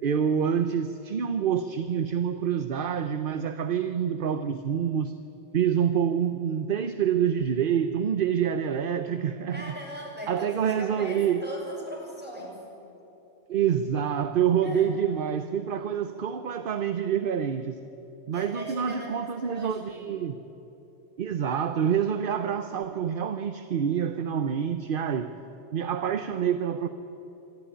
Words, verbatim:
Eu antes tinha um gostinho, tinha uma curiosidade, mas acabei indo para outros rumos. Fiz um, um, um três períodos de direito, um de engenharia elétrica. Caramba, até que eu resolvi. Todas as profissões. Exato, eu rodei demais. Fui para coisas completamente diferentes. Mas no final de contas resolvi. Exato, eu resolvi abraçar o que eu realmente queria, finalmente. Ai, me apaixonei pela profissão.